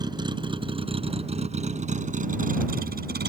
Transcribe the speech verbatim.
(no speech)